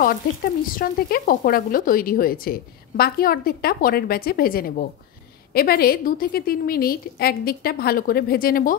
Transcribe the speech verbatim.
অর্ধেকটা মিশ্রণ থেকে পকোড়াগুলো তৈরি হয়েছে, বাকি অর্ধেকটা পরের ব্যাচে ভেজে নেব। এবারে দু থেকে তিন মিনিট একদিকটা ভালো করে ভেজে নেব।